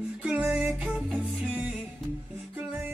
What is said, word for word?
Ku lay